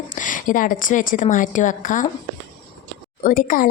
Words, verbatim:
ഇത് അടച്ചു വെച്ചത് മാറ്റി വെക്കാം. ഒരു കള